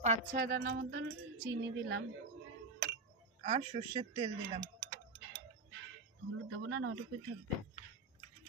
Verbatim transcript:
পাঁচ ছয় দানা মতন চিনি দিলাম আর সর্ষের তেল দিলাম। হলুদ দেবো না, নটুকুই থাকবে।